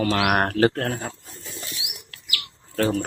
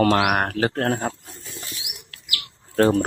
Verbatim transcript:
มาลึกแล้วนะครับเริ่ม